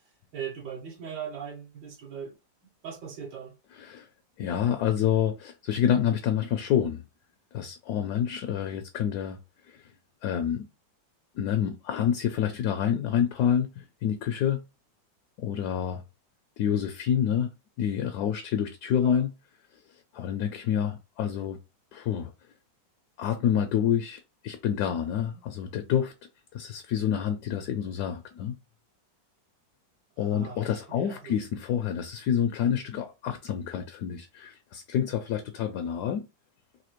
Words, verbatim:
äh, du bald nicht mehr allein bist oder was passiert dann? Ja, also solche Gedanken habe ich dann manchmal schon, dass: „Oh Mensch, äh, jetzt könnte, ähm, ne, Hans hier vielleicht wieder rein reinprallen in die Küche oder die Josephine, die rauscht hier durch die Tür rein.“ Aber dann denke ich mir: „Also, puh, atme mal durch, ich bin da“, ne? Also, der Duft, das ist wie so 'ne Hand, die das eben so sagt, ne? Und auch Ah, das ja, okay. Aufgießen vorher, das ist wie so 'n kleines Stück A Achtsamkeit, finde ich. Das klingt zwar vielleicht total banal,